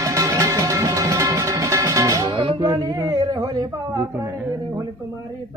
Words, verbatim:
होले बाबा होले तुम्हारी